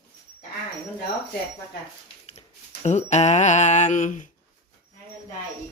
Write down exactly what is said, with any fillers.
จะอ้ายมันดอกแจกมากะเอออ่างหาเงินได้อีก